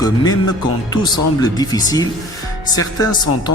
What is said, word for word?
que même quand tout semble difficile, certains sont